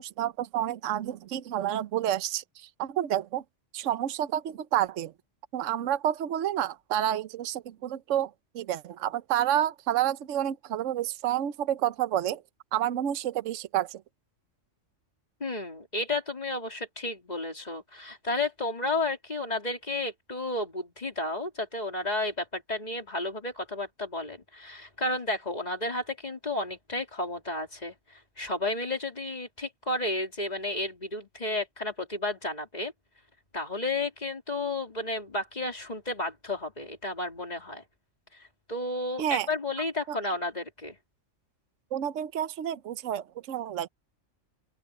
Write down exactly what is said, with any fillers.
প্রশ্ন আপনাকে অনেক আগে থেকেই খালারা বলে আসছে। এখন দেখো, সমস্যাটা কিন্তু তাদের। এখন আমরা কথা বললে না, তারা এই জিনিসটাকে গুরুত্ব দিবেন না। আবার তারা, খালারা যদি অনেক ভালোভাবে স্ট্রং ভাবে কথা বলে, আমার মনে হয় সেটা বেশি কার্যকর। হুম, এটা তুমি অবশ্য ঠিক বলেছো। তাহলে তোমরাও আর কি ওনাদেরকে একটু বুদ্ধি দাও যাতে ওনারা এই ব্যাপারটা নিয়ে ভালোভাবে কথাবার্তা বলেন। কারণ দেখো, ওনাদের হাতে কিন্তু অনেকটাই ক্ষমতা আছে। সবাই মিলে যদি ঠিক করে যে মানে এর বিরুদ্ধে একখানা প্রতিবাদ জানাবে, তাহলে কিন্তু মানে বাকিরা শুনতে বাধ্য হবে, এটা আমার মনে হয়। তো হ্যাঁ, একবার বলেই দেখো না ওনাদেরকে। ওনাদেরকে আসলে বোঝা বোঝানো লাগে।